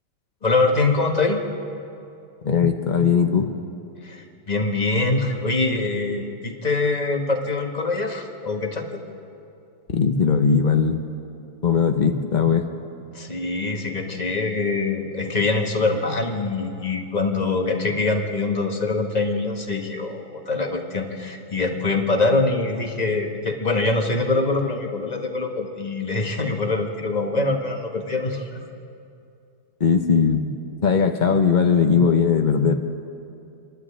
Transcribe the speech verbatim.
Hola Martín, ¿cómo estás? Eh, ¿estás bien y tú? Bien, bien. Oye, eh, ¿viste el partido del Coro ayer? ¿O cachaste? Sí, sí lo vi, igual fue medio triste la wea. Sí, sí caché. que- Es que vienen súper mal y, y cuando caché que iban perdiendo dos cero contra Ñublense dije, oh, puta la cuestión. Y después empataron y dije, que- bueno, yo no soy de Colo Colo, pero mi polola es de Colo Colo. Y le dije a mi polola al tiro como, bueno, al menos no perdieron. Sí, sí, se ha cachado que igual el equipo viene de perder.